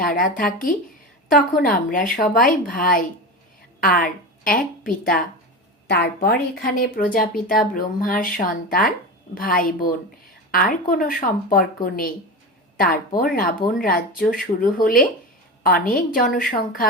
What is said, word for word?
যারা থাকি তখন আমরা সবাই ভাই আর এক পিতা। তারপর এখানে প্রজাপিতা ব্রহ্মার সন্তান ভাই বোন, আর কোনো সম্পর্ক নেই। তারপর রাবণ রাজ্য শুরু হলে অনেক জনসংখ্যা